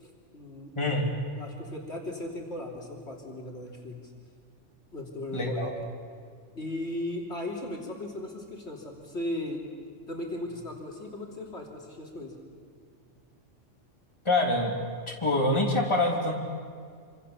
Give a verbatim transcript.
Hum. Acho que eu fui até a terceira temporada, são quatro, se não me engano, da Netflix. Antes do Legal. E aí, deixa eu ver, só pensando nessas questões, sabe? Você também tem muita assinatura assim? Como é que você faz pra assistir as coisas? Cara, tipo, eu nem tinha parado tanto.